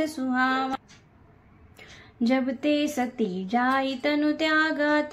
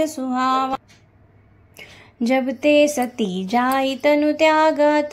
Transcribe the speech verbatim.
सुहावा। जब ते सती जाई तनु त्यागा